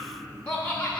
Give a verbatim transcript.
(no speech)